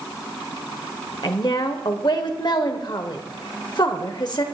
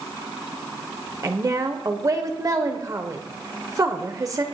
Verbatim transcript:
And now away with melancholy. Father has sent